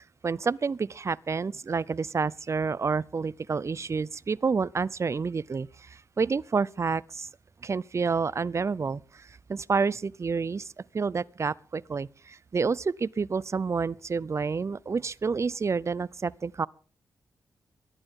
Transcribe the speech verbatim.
When something big happens, like a disaster or political issues, people won't answer immediately. Waiting for facts can feel unbearable. Conspiracy theories fill that gap quickly. They also give people someone to blame, which feel easier than accepting.